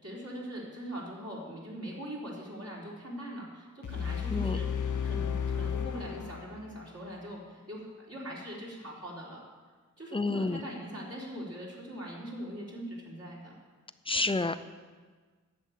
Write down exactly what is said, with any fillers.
只是说就是争吵之后，就是没过一会儿，其实我俩就看淡了，就可能还是就是，嗯。可能可能过不了一个小时、半个小时，我俩就又又还是就是好好的了，就是不会有太嗯。大影响，但是我觉得出去玩一定是会有一些争执存在的。是。